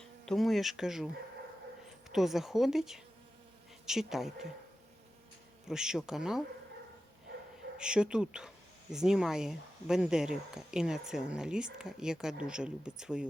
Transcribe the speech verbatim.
Тому я ж кажу, хто заходить, читайте, про що канал, що тут знімає бендерівка і націоналістка, яка дуже любить свою